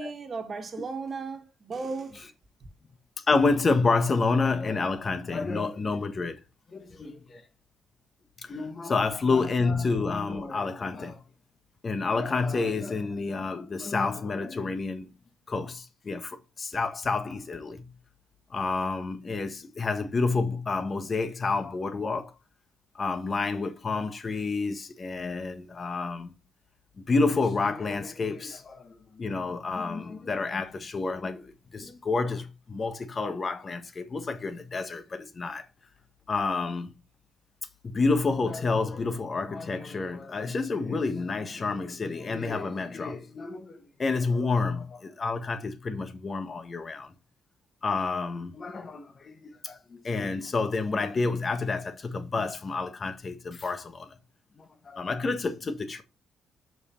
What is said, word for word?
or Barcelona? Both? I went to Barcelona and Alicante, no, no Madrid. So I flew into um, Alicante, and Alicante is in the uh, the South Mediterranean coast. Yeah, fr- south southeast Italy. Um, it's, it has a beautiful uh, mosaic tile boardwalk um, lined with palm trees and um, beautiful rock landscapes. You know um, that are at the shore, like this gorgeous multicolored rock landscape. It looks like you're in the desert, but it's not. Um, Beautiful hotels, beautiful architecture. Uh, it's just a really nice, charming city, and they have a metro, and it's warm. Alicante is pretty much warm all year round. Um, and so then what I did was after that, is I took a bus from Alicante to Barcelona. Um, I could have took took the train.